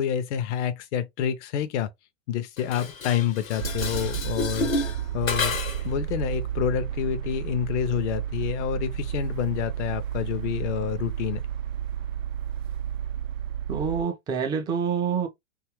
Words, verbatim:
कोई ऐसे हैक्स या ट्रिक्स है क्या जिससे आप टाइम बचाते हो और अ, बोलते हैं ना एक प्रोडक्टिविटी इंक्रीज हो जाती है और एफिशिएंट बन जाता है आपका जो भी रूटीन है? तो पहले तो